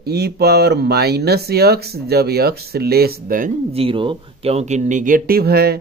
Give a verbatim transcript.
ई power minus x जब x less than zero, क्योंकि negative है